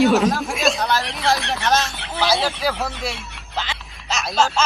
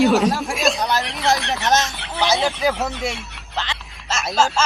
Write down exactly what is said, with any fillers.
কি হলো?